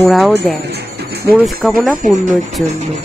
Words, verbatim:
ওরাও দেয় মনস্কামনা পূর্ণর জন্য।